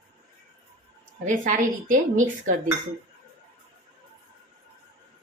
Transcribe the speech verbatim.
હવે સારી રીતે મિક્સ કરી દઈશું.